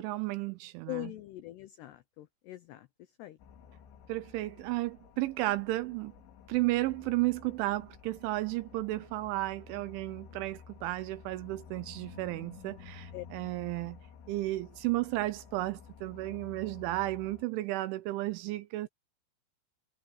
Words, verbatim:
Realmente, né. Fluírem, exato, exato, isso aí. Perfeito. Ai, obrigada, primeiro por me escutar, porque só de poder falar e ter alguém pra escutar já faz bastante diferença, É. eh, e se mostrar disposta também a me ajudar e muito obrigada pelas dicas.